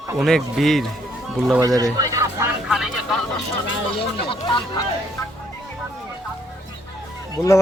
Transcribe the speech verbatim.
অনেক ভিড় বুল্লা বাজারে। বুল্লা